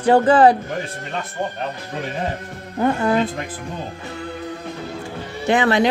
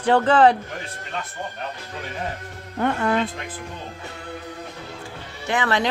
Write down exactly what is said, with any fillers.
Still good. Well, this is my last one now. I'm running out. Uh-uh. I need to make some more. Damn, I know.